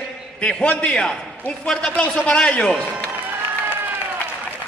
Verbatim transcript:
de Juan Díaz. Un fuerte aplauso para ellos.